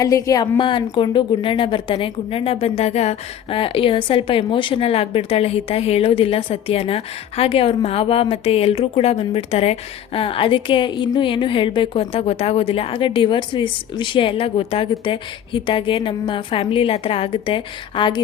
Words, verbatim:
ಅಲ್ಲಿಗೆ ಅಮ್ಮ ಅಂದ್ಕೊಂಡು ಗುಂಡಣ್ಣ ಬರ್ತಾನೆ. ಗುಂಡಣ್ಣ ಬಂದಾಗ ಸ್ವಲ್ಪ ಎಮೋಷನಲ್ ಆಗಿಬಿಡ್ತಾಳೆ ಹಿತ, ಹೇಳೋದಿಲ್ಲ ಸತ್ಯನ. ಹಾಗೆ ಅವ್ರ ಮಾವ ಮತ್ತು ಎಲ್ಲರೂ ಕೂಡ ಬಂದುಬಿಡ್ತಾರೆ. ಅದಕ್ಕೆ ಇನ್ನೂ ಏನು ಹೇಳಬೇಕು ಅಂತ ಗೊತ್ತಾಗೋದಿಲ್ಲ. ಆಗ ಡಿವೋರ್ಸ್ ವಿಷಯ ಎಲ್ಲ ಗೊತ್ತಾಗುತ್ತೆ ಹಿತಾಗೆ. ನಮ್ಮ ಫ್ಯಾಮಿಲಿಲಿ ಆ ಥರ ಆಗುತ್ತೆ ಆಗಿ